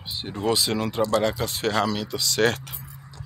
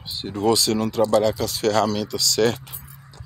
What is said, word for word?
Se você não trabalhar com as ferramentas certas,